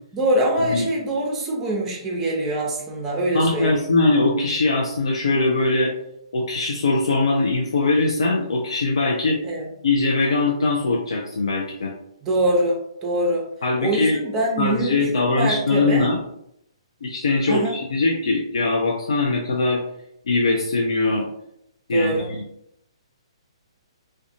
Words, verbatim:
Doğru ama şey, doğrusu buymuş gibi geliyor aslında, öyle Tam söyleyeyim. tersine hani o kişiye aslında şöyle böyle o kişi soru sormadan info verirsen o kişiyi belki Evet. iyice veganlıktan soğutacaksın belki de. Doğru, doğru. O Halbuki yüzden ben sadece mümkün mertebe davranışlarınla içten içe Hı o kişi hı. diyecek ki ya baksana ne kadar iyi besleniyor yani. Doğru.